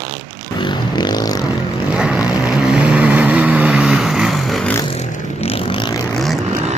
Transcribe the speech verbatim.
(no speech)